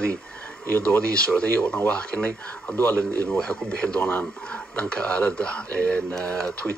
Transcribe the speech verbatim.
iyo doodii socday oo dhan waa hakinay hadduu alla idin waxay ku bixi doonaan dhanka aalada ee Twitter